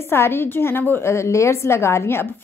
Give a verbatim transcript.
सारी जो है ना वो लेयर्स लगा ली हैं। अब